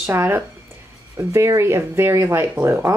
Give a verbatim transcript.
Shadow, very, a very light blue.